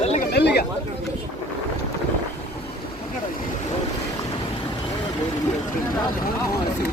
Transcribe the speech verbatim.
మెల్లిగా